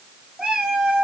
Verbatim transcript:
(no speech)